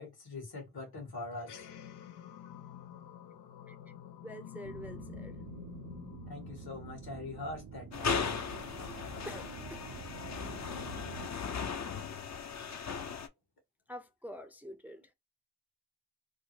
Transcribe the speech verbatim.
It's reset button for us. Well said, well said. Thank you so much. I rehearsed that line. Of course you did.